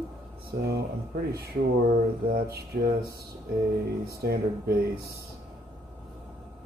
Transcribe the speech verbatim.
So I'm pretty sure that's just a standard base.